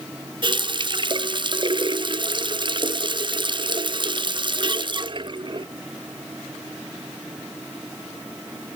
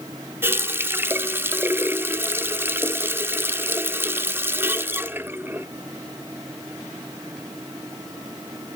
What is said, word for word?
(no speech)